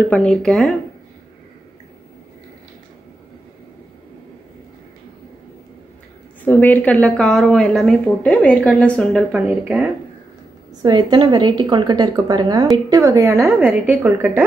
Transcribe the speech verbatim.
பண்ணியிருக்கேன். ஸோ வேர்க்கடலை காரம் எல்லாமே போட்டு வேர்க்கடலை சுண்டல் பண்ணியிருக்கேன். ஸோ எத்தனை வெரைட்டி கொழுக்கட்டை இருக்குது பாருங்கள். எட்டு வகையான வெரைட்டி கொழுக்கட்டை